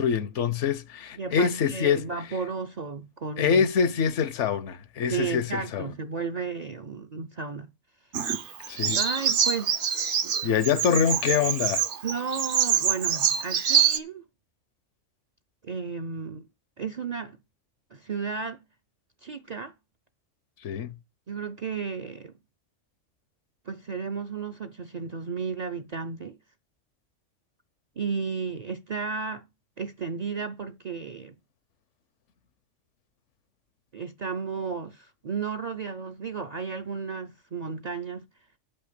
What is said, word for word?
y entonces y ese sí es vaporoso. Con... Ese sí es el sauna. Ese sí, sí es el sauna. Se vuelve un sauna. Sí. Ay, pues. ¿Y allá Torreón qué onda? No, bueno, aquí eh, es una ciudad chica. Sí. Yo creo que pues seremos unos ochocientos mil habitantes y está extendida porque estamos no rodeados, digo, hay algunas montañas